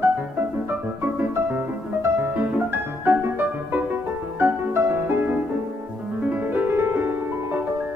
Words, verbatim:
(no speech)